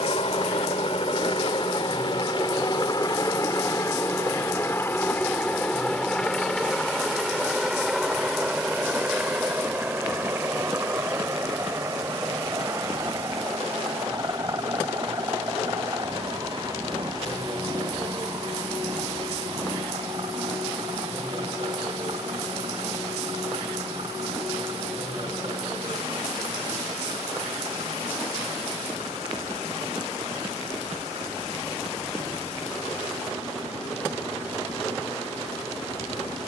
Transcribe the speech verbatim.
(no speech)